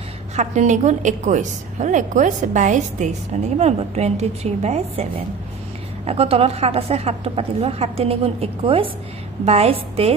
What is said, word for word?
সাত তিনি গুণ একৈশ হল একৈশ বাইশ তেইশ মানে কিমান হ'ব টুৱেণ্টি থ্ৰী বাই ছেভেন আকৌ তলত সাত আছে সাতটো পাতি লোৱা সাত তিনি গুণ একৈশ বাইশ তেইশ